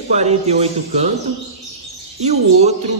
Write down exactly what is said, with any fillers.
quarenta e oito cantos e o outro